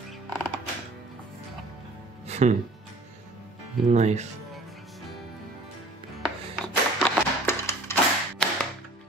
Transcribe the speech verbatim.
Hmm. Nice.